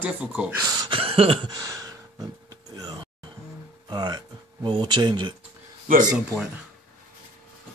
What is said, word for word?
difficult. Yeah. All right. Well, we'll change it Look, at some point.